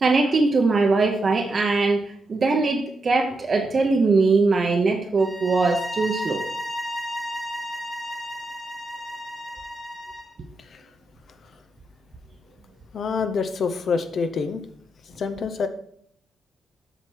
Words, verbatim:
connecting to my Wi-Fi, and then it kept uh, telling me my network was too slow. Ah, that's so frustrating. Sometimes I,